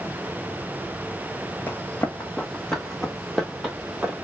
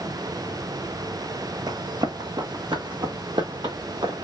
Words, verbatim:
(no speech)